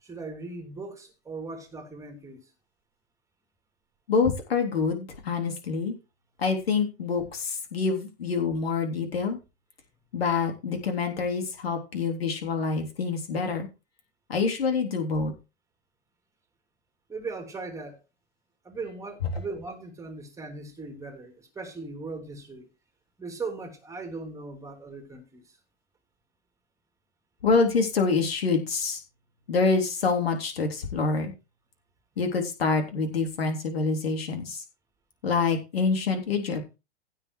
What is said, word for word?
Should I read books or watch documentaries? Both are good, honestly. I think books give you more detail, but documentaries help you visualize things better. I usually do both. Maybe I'll try that. I've been want, I've been wanting to understand history better, especially world history. There's so much I don't know about other countries. World history is huge. There is so much to explore. You could start with different civilizations, like ancient Egypt.